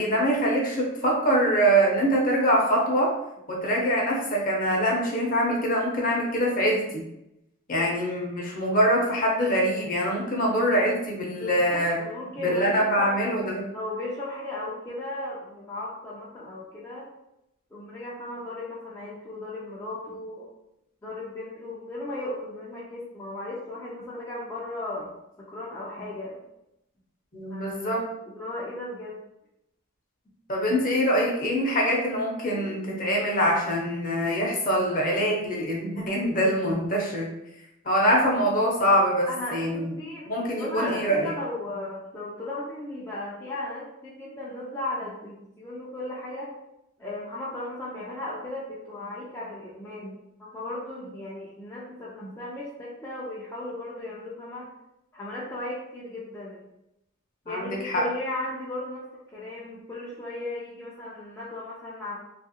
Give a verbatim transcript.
إنما يخليكش تفكر إن أنت ترجع خطوة وتراجع نفسك، أنا لأ مش هينفع أعمل كده، ممكن أعمل كده في عيلتي، يعني مش مجرد في حد غريب، يعني أنا ممكن أضر عيلتي بال بالضبط، باللي ممكن أنا باعمله ده. لو بيشرب حاجة أو كده متعصب مثلا أو كده، يقوم راجع فاهمة ضارب مثلا عيلته، ضارب مراته، ضارب بنته من غير ما يقصد، من غير ما يحس. ما هو معلش واحد مثلا راجع من بره سكران أو حاجة، بالضبط. اللي هو ايه ده بجد. طب أنتِ إيه رأيِك، إيه الحاجات اللي ممكن تتعمل عشان يحصل علاج للإدمان ده المنتشر؟ هو أنا عارفة الموضوع صعب بس انا يعني بصي ممكن يكون دولة إيه دولة رأيِك؟ لو لو ابتدى مثلا يبقى في اعلانات كتير جدا نازلة على التلفزيون وكل حاجة، آه، محمد صلاح مثلا بيعملها او كده بتوعيك عن الادمان. هما برضو يعني الناس ذات نفسها مش ساكتة، وبيحاولوا برضو يعملوا فاهمة حملات توعية كتير جدا. يعني عندِك في حق. الكلية عندي برضو نفس الكلام، كل شوية يجي مثلا ندوة مثلا